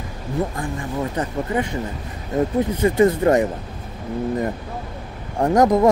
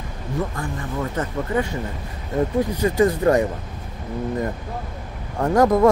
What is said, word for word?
Ну, она вот так покрашена. Кузница Тездраева. Она была